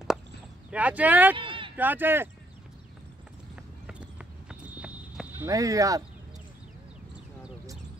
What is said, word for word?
Catch it! Catch it! नहीं यार